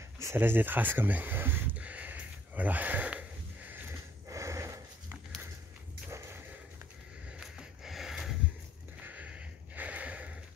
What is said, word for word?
Ça laisse des traces quand même. Voilà.